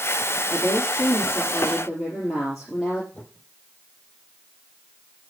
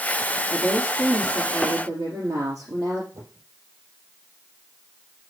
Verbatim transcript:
A bare stream separated the river mouths when Alec